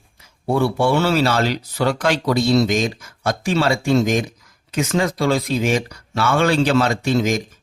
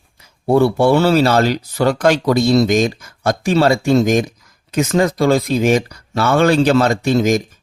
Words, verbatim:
ஒரு பௌர்ணமி நாளில் சுரக்காய் கொடியின் வேர், அத்தி மரத்தின் வேர், கிருஷ்ண துளசி வேர், நாகலிங்க மரத்தின் வேர்